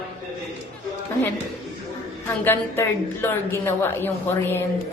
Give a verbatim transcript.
Ayan. Hanggang third floor ginawa yung kuryente.